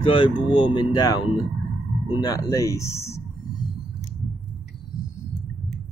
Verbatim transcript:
global warming down, and at least